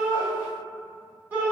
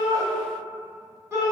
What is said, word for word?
(no speech)